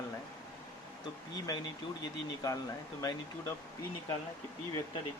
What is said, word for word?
निकालना है तो पी मैग्नीट्यूड यदि निकालना है तो मैग्नीट्यूड ऑफ पी निकालना है कि पी वेक्टर